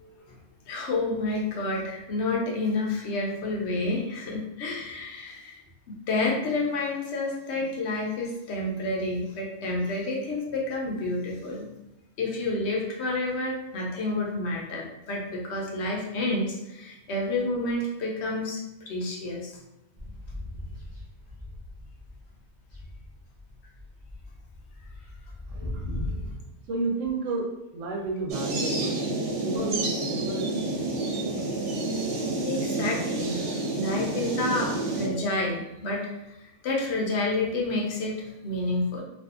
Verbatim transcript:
Oh my god, not in a fearful way. Death reminds us that life is temporary, but temporary things become beautiful. If you lived forever, nothing would matter. But because life ends, every moment becomes precious. So you think uh, life is valuable because it's temporary? Exactly. Life is a fragile, but that fragility makes it meaningful.